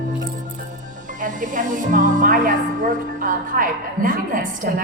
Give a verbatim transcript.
And depending on Maya's work uh, type, and now she can select